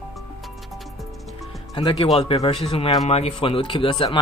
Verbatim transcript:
ꯍꯟꯗꯛꯀꯤ ꯋꯥꯜꯄꯦꯄꯔꯁꯤꯁꯨ ꯃꯌꯥꯝ ꯃꯥꯒꯤ ꯐꯣꯟꯗ ꯎꯠꯈꯤꯕꯗ ꯆꯞ